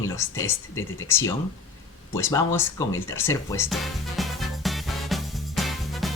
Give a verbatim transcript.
los test de detección? Pues vamos con el tercer puesto.